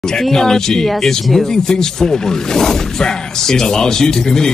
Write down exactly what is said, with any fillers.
Technology is moving things forward fast. It allows you to communicate